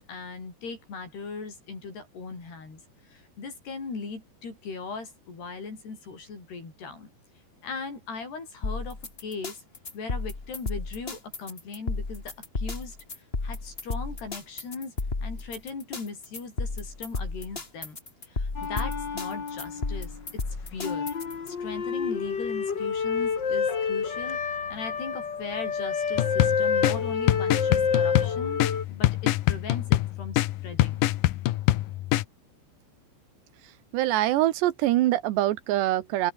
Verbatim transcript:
and take matters into their own hands. This can lead to chaos, violence, and social breakdown. And I once heard of a case where a victim withdrew a complaint because the accused had strong connections and threatened to misuse the system against them. That's not justice, it's fear. Strengthening legal institutions is crucial, and I think a fair justice system not only punishes corruption but it prevents it from spreading. Well, I also think that about uh, corruption.